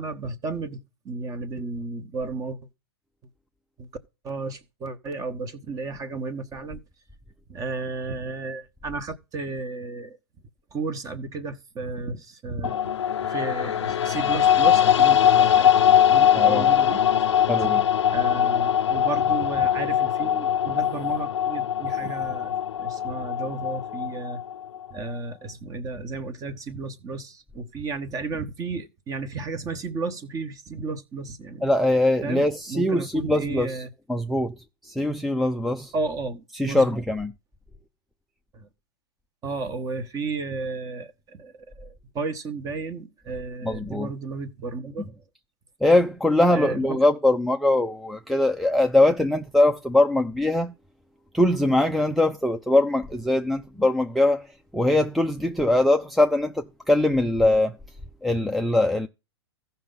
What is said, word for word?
انا بهتم بت- يعني بالبرمجه شويه، او بشوف اللي هي حاجه مهمه فعلا. آه، انا خدت آه، كورس قبل كده في في في سي بلس بلس، لغه اه، البرمجه دي. حلو جدا. آه، وبرضو عارف ان في لغات برمجه كتير، في حاجه اسمها جافا، في آه، اسمه ايه ده، زي ما قلت لك سي بلس بلس، وفي يعني تقريبا في يعني في حاجه اسمها سي بلس، وفي سي بلس بلس يعني. لا، هي- اللي هي فاهم، سي ممكن وسي اكون بلس بلس، ايه. مظبوط، سي وسي بلس بلس، اه اه سي شارب مظبوط. كمان. اه وفي آه، آه، بايثون باين، آه، دي مظبوط. برضه لغه برمجه. هي كلها ل- آه، بف... لغات برمجة وكده، أدوات إن أنت تعرف تبرمج بيها، تولز معاك إن أنت تعرف تب- تبرمج إزاي، إن أنت تبرمج بيها. وهي التولز دي بتبقى أدوات مساعدة إن أنت تتكلم ال ال ال